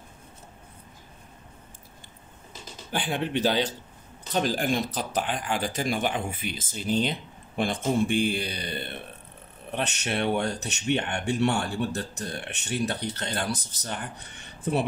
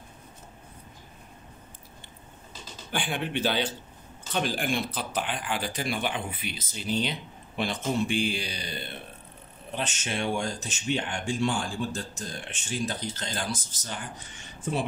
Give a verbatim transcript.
احنا بالبداية قبل أن نقطعه عادة نضعه في صينية ونقوم برشه وتشبيعه بالماء لمدة عشرين دقيقة إلى نصف ساعة، ثم